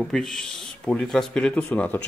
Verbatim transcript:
Kupić pół litra spirytusu na to.